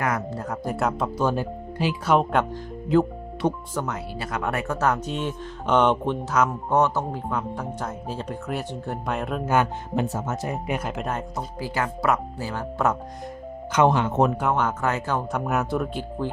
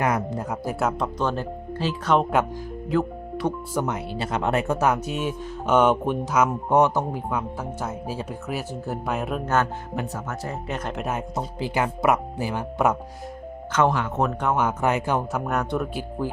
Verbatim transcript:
การนะครับในการปรับตัวให้เข้ากับยุคทุกสมัยนะครับอะไรก็ตามที่คุณทำก็ต้องมีความตั้งใจอย่าไปเครียดจนเกินไปเรื่องงานมันสามารถจะแก้ไขไปได้ก็ต้องมีการปรับเนี่ยมาปรับเข้าหาคนเข้าหาใครเข้าทำงานธุรกิจคุย